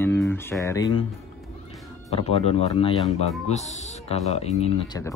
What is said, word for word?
Sharing perpaduan warna yang bagus kalau ingin ngecat